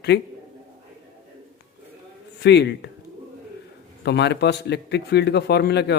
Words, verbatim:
Electric field. तो हमारे पास electric field का फॉर्मूला क्या